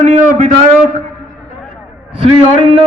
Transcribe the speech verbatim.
বিধায়ক শ্রী অরিন্দ